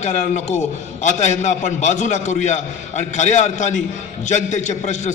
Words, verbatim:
करायला नको, आता ह्यांना आपण बाजूला करूया आणि खऱ्या अर्थाने जनतेचे प्रश्न